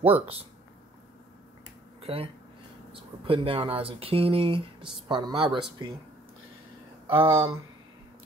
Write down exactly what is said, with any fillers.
works. Okay, so we're putting down our zucchini. This is part of my recipe. Um,